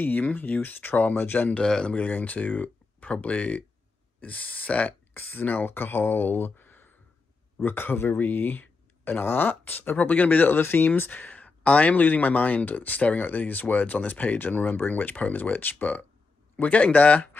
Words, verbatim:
theme, youth, trauma, gender, and then we're going to go into probably sex and alcohol, recovery, and art are probably going to be the other themes. I am losing my mind staring at these words on this page and remembering which poem is which, but we're getting there.